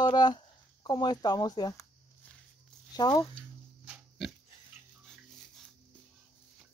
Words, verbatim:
Ahora, ¿cómo estamos ya? Chao.